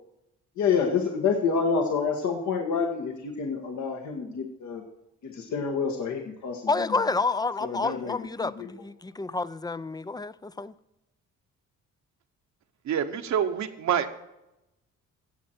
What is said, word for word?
Yeah, yeah. This is basically all y'all. So at some point, Rodney, if you can allow him to get the get the steering wheel so he can cross Oh yeah, examine go ahead. you, I'll I'll so I'll, that I'll, way I'll we mute up. we You, you can cross examine me. Go ahead. That's fine. Yeah, mute your weak mic.